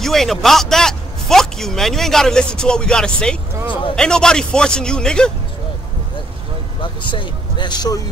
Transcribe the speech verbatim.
You ain't about that? Fuck you, man. You ain't gotta listen to what we gotta say. Oh. Ain't nobody forcing you, nigga. That's right. That's right. Like I say, that show you.